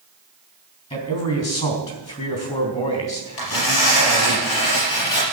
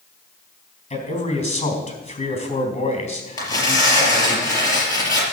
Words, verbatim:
At every assault, three or four boys